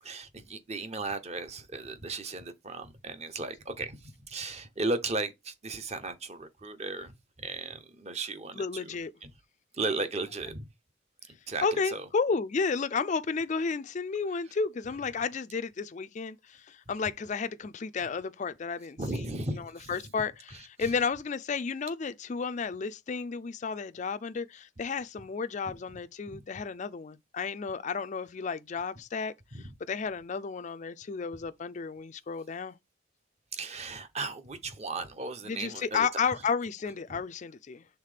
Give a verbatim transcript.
the, e- the email address uh, that she sent it from, and it's like, okay, it looks like this is an actual recruiter, and that she wanted Le- to, legit. you know, li- like legit, exactly. Okay, So cool. Yeah, look, I'm hoping they go ahead and send me one too, because I'm like, I just did it this weekend. I'm like, because I had to complete that other part that I didn't see, you know, on the first part. And then I was gonna say, you know, that too on that listing that we saw that job under, they had some more jobs on there too. They had another one. I ain't know, I don't know if you like Job Stack, but they had another one on there too that was up under it when you scroll down. uh, which one? What was the Did you name of see? at the I, I'll, time? I'll resend it. I'll resend it to you.